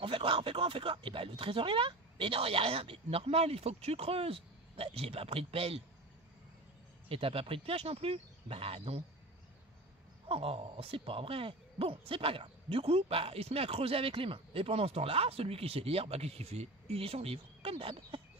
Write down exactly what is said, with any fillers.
On fait quoi? On fait quoi? On fait quoi? Eh ben, le trésor est là. Mais non, il n'y a rien. Mais normal, il faut que tu creuses. Bah, j'ai pas pris de pelle. Et t'as pas pris de pioche non plus? Bah non. Oh, c'est pas vrai. Bon, c'est pas grave. Du coup, bah, il se met à creuser avec les mains. Et pendant ce temps-là, celui qui sait lire, bah, qu'est-ce qu'il fait? Il lit son livre, comme d'hab.